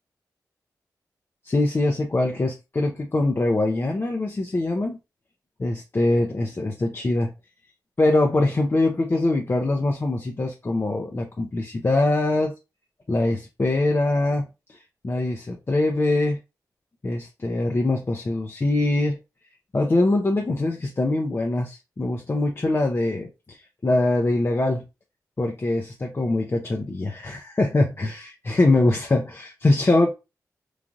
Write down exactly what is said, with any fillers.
Sí, sí, ya sé cuál, que es, creo que con Reguayana, algo así se llaman. Este, está, está chida. Pero, por ejemplo, yo creo que es de ubicar las más famositas como La Complicidad, La Espera, Nadie se atreve, este, Rimas para seducir. Ah, tiene un montón de canciones que están bien buenas. Me gusta mucho la de la de Ilegal, porque esa está como muy cachondilla. Y me gusta. De hecho,